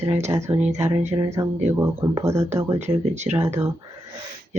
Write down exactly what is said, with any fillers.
이스라엘 자손이 다른 신을 섬기고 곰포도 떡을 즐길지라도